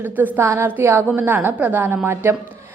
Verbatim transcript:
എടുത്ത് സ്ഥാനാർത്ഥിയാകുമെന്നാണ് പ്രധാന മാറ്റം.